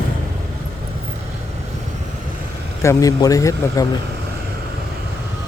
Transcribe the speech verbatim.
กรรมนี้บ่ได้เฮ็ดบ่กรรมนี้